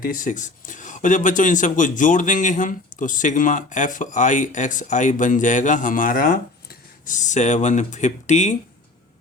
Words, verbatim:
Six. और जब बच्चों इन सबको जोड़ देंगे हम तो सिग्मा एफ आई एक्स आई बन जाएगा हमारा सेवन फिफ्टी